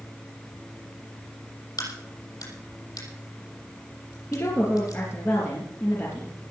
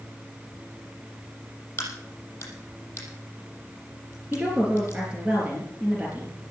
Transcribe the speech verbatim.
He drove over with Arthur Weldon in the buggy.